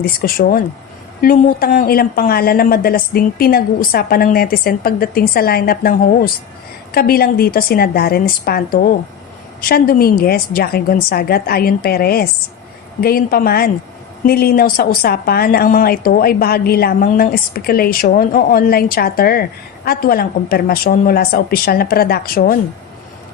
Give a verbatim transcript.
diskusyon. Lumutang ang ilang pangalan na madalas ding pinag-uusapan ng netizen pagdating sa lineup ng host. Kabilang dito sina Darren Espanto, Sean Dominguez, Jackie Gonzaga at Ayon Perez. Gayunpaman, nilinaw sa usapan na ang mga ito ay bahagi lamang ng speculation o online chatter at walang kumpirmasyon mula sa opisyal na production.